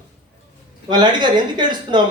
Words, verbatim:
వాళ్ళు అడిగారు, ఎందుకు ఏడుస్తున్నావు?